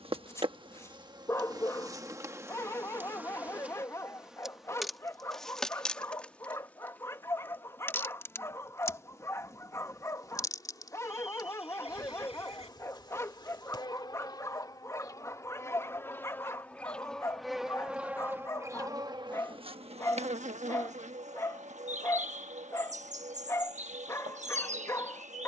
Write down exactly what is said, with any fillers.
(no speech)